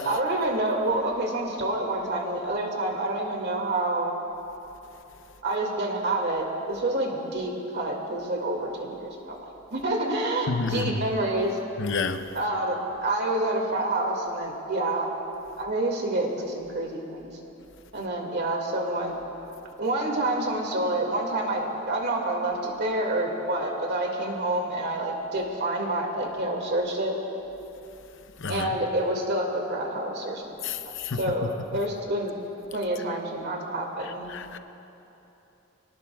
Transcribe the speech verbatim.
I don't even know. Well, okay, someone stole it one time, and the other time, I don't even know how. I just didn't have it. This was like deep cut. This was like over ten years ago. Deep memories. Yeah. Um, I was at a frat house, and then yeah, I used to get into some crazy things. And then yeah, someone. One time someone stole it. One time I, I don't know if I left it there or what, but then I came home and I like did find my, like, you know, searched it, uh-huh. and it was still at the frat house or something. So there's been plenty of times when that's happened.